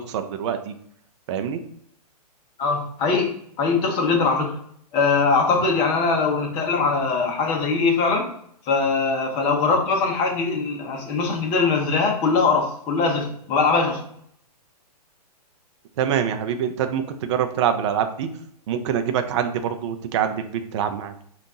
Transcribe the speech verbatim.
تخسر دلوقتي، فاهمني؟ اه حقيقي حقيقي بتخسر جدا على فكره. آه، اعتقد يعني انا لو بنتكلم على حاجه زي ايه فعلا، ف... فلو جربت مثلا حاجه جديد- النسخه الجديده اللي منزلاها كلها قرف، كلها زفت، ما بلعبهاش اصلا. تمام يا حبيبي، انت ممكن تجرب تلعب الالعاب دي، ممكن اجيبك عندي برضو وتيجي عندي البيت تلعب معايا.